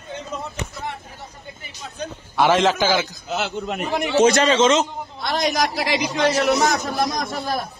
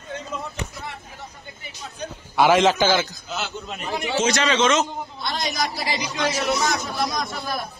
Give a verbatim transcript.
আড়াই লাখ টাকার কই যাবে গরু? আড়াই লাখ টাকায় বিক্রি হয়ে গেল। মাশাআল্লাহ মাশাআল্লাহ।